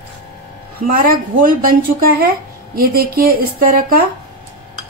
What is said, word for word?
हमारा घोल बन चुका है, ये देखिए इस तरह का।